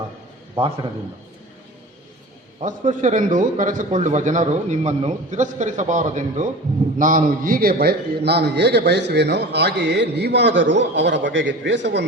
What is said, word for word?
ಭಾಷಣದಿಂದ. ಅಸ್ಪೃಶ್ಯರೆಂದು ಕರೆಸಿಕೊಳ್ಳುವ ಜನರು ನಿಮ್ಮನ್ನು ತಿರಸ್ಕರಿಸಬಾರದೆಂದು ನಾನು ಹೀಗೆ ಬಯ ನಾನು ಹೇಗೆ ಬಯಸುವೆನೋ ಹಾಗೆಯೇ ನೀವಾದರೂ ಅವರ ಬಗೆಗೆ ದ್ವೇಷವನ್ನು